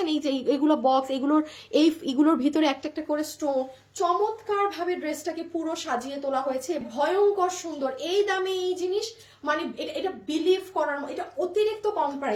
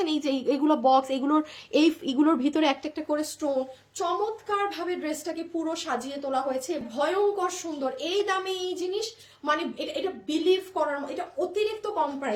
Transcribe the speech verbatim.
এই যে এগুলো বক্স, এগুলোর এই এগুলোর ভিতরে একটা একটা করে স্টোন, চমৎকার ভাবে ড্রেসটাকে পুরো সাজিয়ে তোলা হয়েছে, ভয়ঙ্কর সুন্দর। এই দামে এই জিনিস মানে এটা বিলিভ করার, এটা অতিরিক্ত কম প্রাইস।